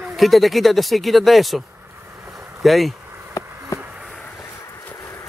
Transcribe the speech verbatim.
Quítate, quítate, sí, quítate eso. De ahí.